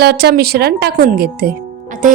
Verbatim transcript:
कलरचं मिश्रण टाकून घेते.